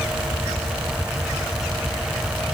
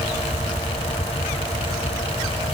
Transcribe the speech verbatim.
(no speech)